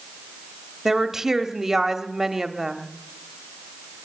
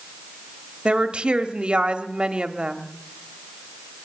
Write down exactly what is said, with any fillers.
There were tears in the eyes of many of them.